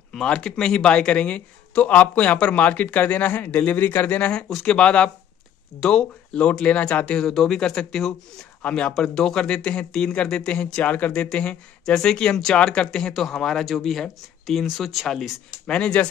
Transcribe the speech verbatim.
Market में ही bye करेंगे तो आपको यहाँ पर मार्केट कर देना है, डिलीवरी कर देना है। उसके बाद आप दो लोट लेना चाहते हो तो दो भी कर सकते हो। हम यहाँ पर दो कर देते हैं, तीन कर देते हैं, चार कर देते हैं। जैसे कि हम चार करते हैं तो हमारा जो भी है तीन सौ छियालीस। मैंने जैसे